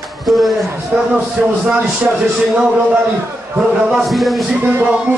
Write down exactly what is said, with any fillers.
które z pewnością znaliście, a żeście nie oglądali program Last Video Music, bo